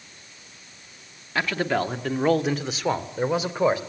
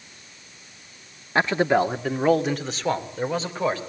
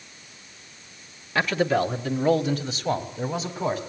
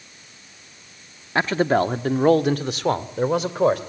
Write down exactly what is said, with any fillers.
After the bell had been rolled into the swamp, there was, of course,